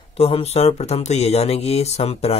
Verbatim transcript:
तो हम सर्वप्रथम तो ये जानेंगे संप्राय